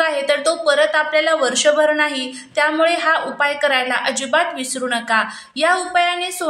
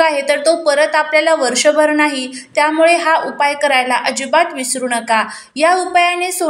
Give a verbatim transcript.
आहे तर तो परत आपल्याला वर्षभर नाही, त्यामुळे हा उपाय करायला अजिबात विसरू नका। या उपायाने